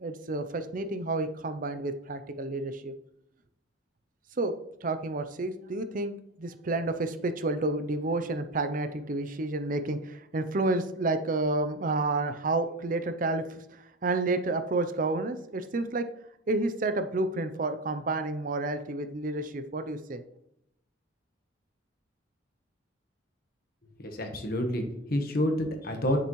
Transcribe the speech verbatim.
It's uh, fascinating how he combined with practical leadership. So, talking about six, do you think this blend of a spiritual to devotion and pragmatic decision making influenced like um, uh, how later caliphs and later approach governance? It seems like it is set a blueprint for combining morality with leadership. What do you say? Yes, absolutely. He showed that the authority